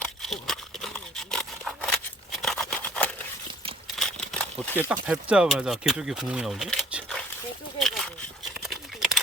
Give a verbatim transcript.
어떻게 딱 밟자마자 개조개 구멍이 나오지? 개조개가 뭐?